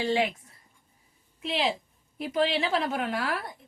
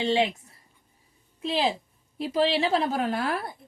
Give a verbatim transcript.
legs. Clear? இப்போ என்ன பண்ண போறோம்னா